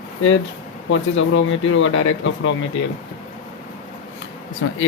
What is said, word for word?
Add purchase of raw material और direct of raw material. इसमें